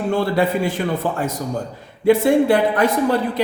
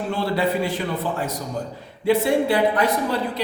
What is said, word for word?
know the definition of an isomer. They are saying that isomer you can